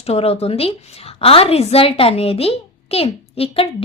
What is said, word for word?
Store అవుతుంది. ఆ result అనేది ఓకే ఇక్కడ